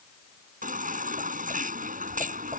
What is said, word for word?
(no speech)